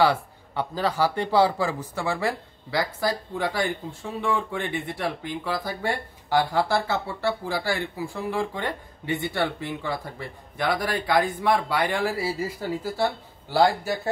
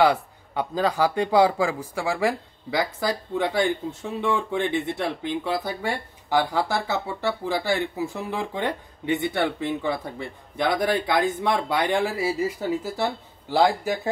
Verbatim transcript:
আপনারা হাতে পাওয়ার পরে বুঝতে পারবেন। ব্যাক সাইড পুরাটা এরকম সুন্দর করে ডিজিটাল প্রিন্ট করা থাকবে, আর হাতার কাপড়টা পুরাটা এরকম সুন্দর করে ডিজিটাল প্রিন্ট করা থাকবে। যারা যারা এই কারিজমার ভাইরালের এই ড্রেসটা নিতে চান লাইভ দেখেন।